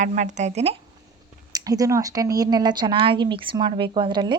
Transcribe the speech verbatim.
Add ಮಾಡ್ತಾ ಇದ್ದೀನಿ. ಇದನ್ನು ಅಷ್ಟೇ ನೀರನ್ನೆಲ್ಲ ಚೆನ್ನಾಗಿ ಮಿಕ್ಸ್ ಮಾಡಬೇಕು ಅದರಲ್ಲಿ.